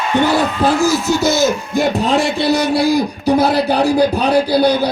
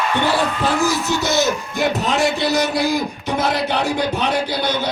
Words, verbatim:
तुम्हाला सांगू इच्छितो, ये भाड़े के लोग नहीं, तुम्हारे गाड़ी में भाड़े के लोग हैं।